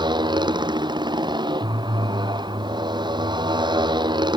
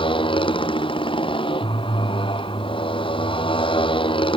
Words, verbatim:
(no speech)